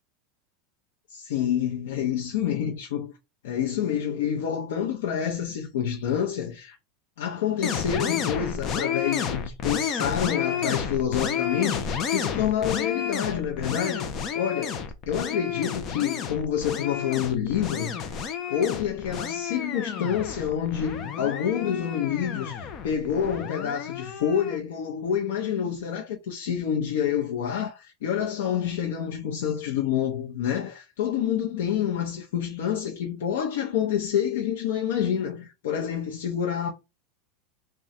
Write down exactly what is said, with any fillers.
Sim, é isso mesmo. É isso mesmo. E voltando para essa circunstância, aconteceram coisas através de que pensaram atrás filosoficamente que se tornaram realidade, não é verdade? Olha, eu acredito que, como você estava falando no livro, houve aquela circunstância onde algum dos hominídeos pegou um pedaço de folha e colocou e imaginou, será que é possível um dia eu voar? E olha só onde chegamos com Santos Dumont, né? Todo mundo tem uma circunstância que pode acontecer e que a gente não imagina. Por exemplo, segurar